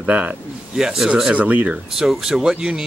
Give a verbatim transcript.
that yes, as, so, a, as a leader. So, so what you need